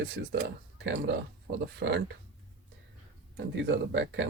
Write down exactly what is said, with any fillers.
This is the camera for the front, and these are the back camera.